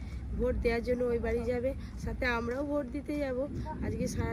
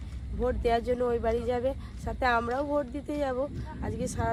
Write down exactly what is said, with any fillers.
Vote দেওয়ার জন্য ওই বাড়ি যাবে, সাথে আমরাও ভোট দিতে যাব। আজকে সারা